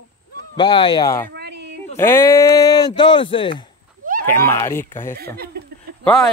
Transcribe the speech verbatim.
Vaya. Entonces. Qué marica es esto. Vaya.